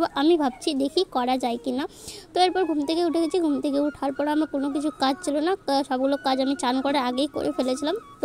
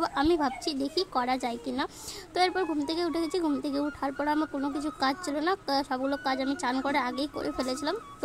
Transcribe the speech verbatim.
তো আমি ভাবছি দেখি করা যায় কি না। তো এরপর ঘুম থেকে উঠে গেছি। ঘুম থেকে ওঠার পর আমার কোনো কিছু কাজ ছিল না, সবগুলো কাজ আমি চান করে আগেই করে ফেলেছিলাম।